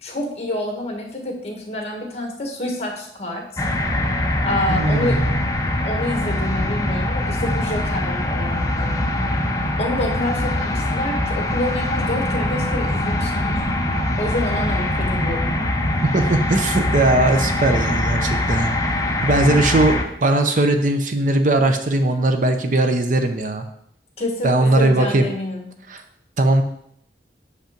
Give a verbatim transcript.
çok iyi olan ama nefret ettiğim filmlerden bir tanesi de Suicide Squad. Aa, onu, onu izledim mi bilmiyorum ama işte bu Joker. Onu da o kadar çok yapmışlar ki okula en az dört kere beş kere izlemişler. O yüzden ona nefret ediyorum. Ya süper yani gerçekten. Ben senin şu bana söylediğin filmleri bir araştırayım. Onları belki bir ara izlerim ya. Ben Kesinlikle onlara bir seveceğine bakayım. eminim. Tamam.